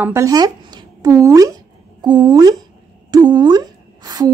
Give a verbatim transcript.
example है pool, cool, tool, फूल,